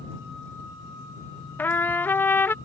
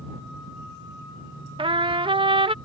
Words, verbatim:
(no speech)